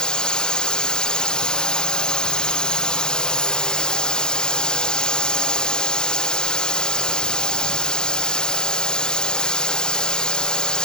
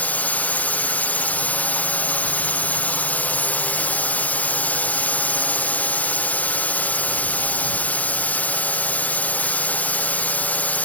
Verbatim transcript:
(no speech)